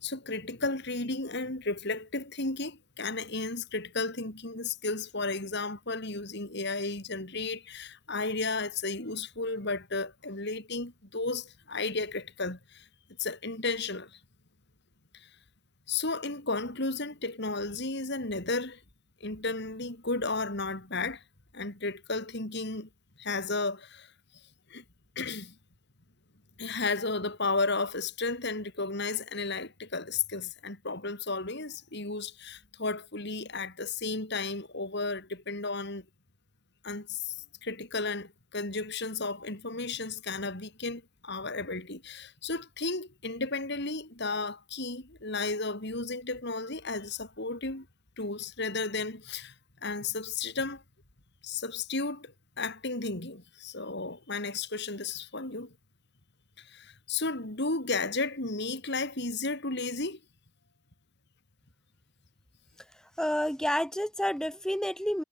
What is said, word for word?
So, critical reading and reflective thinking can enhance critical thinking skills. For example, using A I generate idea, it's a useful, but uh, evaluating those idea critical, it's a intentional. So, in conclusion, technology is a neither internally good or not bad, and critical thinking has a has uh, the power of strength and recognize analytical skills and problem solving is used thoughtfully at the same time over depend on uncritical and consumptions of informations can uh, weaken our ability so to think independently. The key lies of using technology as a supportive tools rather than and substitute substitute acting thinking. So my next question, this is for you. So, do gadget make life easier to lazy? Uh, gadgets are definitely